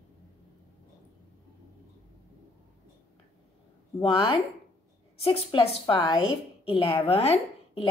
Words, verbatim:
one, six plus five, eleven.